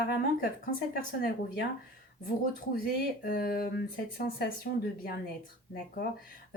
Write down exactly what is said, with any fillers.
Apparemment, quand cette personne elle revient, vous retrouvez euh, cette sensation de bien-être, d'accord ?